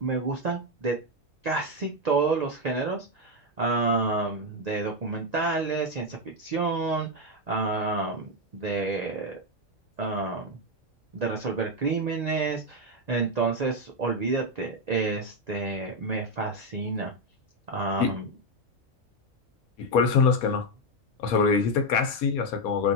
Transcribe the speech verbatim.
me gustan de casi todos los géneros, am, de documentales, ciencia ficción, am, de, am, de resolver crímenes. Entonces, olvídate, este, me fascina. ¿Y, Am, y cuáles son los que no? O sea, porque dijiste casi, o sea, como